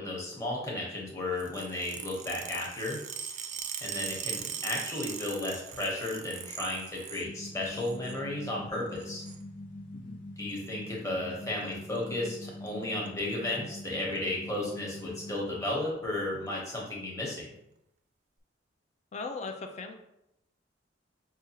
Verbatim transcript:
Those small connections were when they look back after, and then it can actually feel less pressure than trying to create special memories on purpose. Do you think if a family focused only on big events, the everyday closeness would still develop, or might something be missing? Well, if a family